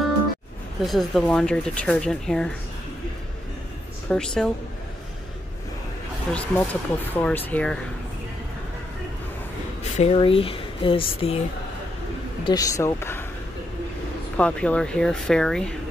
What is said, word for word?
This is the laundry detergent here. Persil. There's multiple floors here. Fairy is the dish soap. Popular here, Fairy.